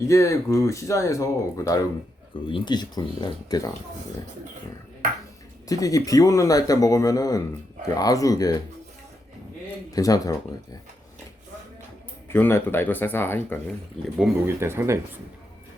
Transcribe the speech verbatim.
이게 그 시장에서 그 나름 그 인기 식품이에요, 육개장. 네. 특히 이게 비 오는 날 때 먹으면은 아주 이게 괜찮더라고요. 이게. 비 오는 날 또 날도 쌀쌀하니까는 이게 몸 녹일 때 상당히 좋습니다.